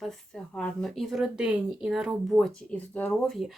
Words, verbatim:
у вас все гарно і в родині, і на роботі, і в здоров'ї.